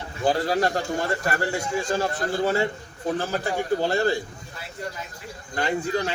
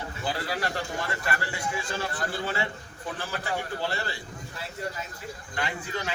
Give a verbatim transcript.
ঘরের রান্না। তা তোমাদের ট্রাভেল ডেস্টিনেশন অফ সুন্দরবনের ফোন নাম্বারটা কি একটু বলা যাবে? Nine zero nine